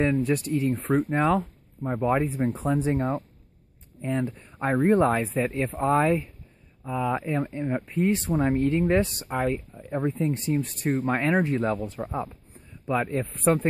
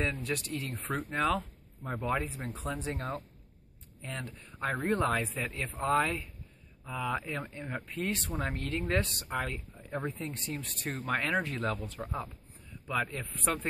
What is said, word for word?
And just eating fruit now. My body's been cleansing out, and I realize that if I uh, am, am at peace when I'm eating this, I everything seems to, my energy levels are up. But if something